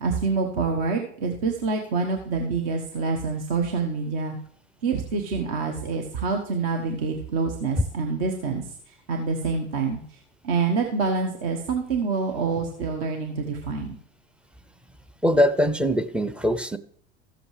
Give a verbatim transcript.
As we move forward, it feels like one of the biggest lessons social media keeps teaching us is how to navigate closeness and distance at the same time. And that balance is something we're all still learning to define. Well, that tension between closeness